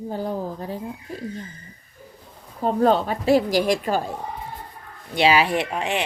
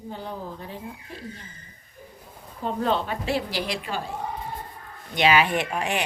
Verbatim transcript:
มาหล่อก็ได้เนาะที่อย่างความหล่อมาเต็มอย่าเฮ็ดก่อยอย่าเฮ็ดอ้อแอ